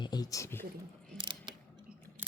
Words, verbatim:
H B